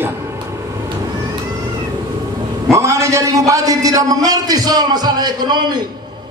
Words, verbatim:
Mama ini jadi bupati tidak mengerti soal masalah ekonomi.